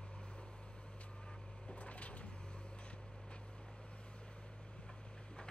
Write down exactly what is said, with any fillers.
(no speech)